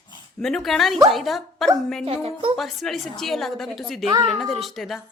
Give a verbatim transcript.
ਮੈਨੂੰ ਕਹਿਣਾ ਨਹੀਂ ਚਾਹੀਦਾ, ਪਰ ਮੈਨੂੰ ਪਰਸਨਲੀ ਸੱਚੀ ਇਹ ਲੱਗਦਾ ਵੀ ਤੁਸੀਂ ਦੇਖ ਲੈਣਾ ਤੇ ਰਿਸ਼ਤੇ ਦਾ